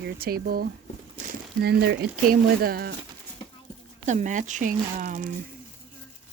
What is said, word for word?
your table. And then there it came with a, a matching um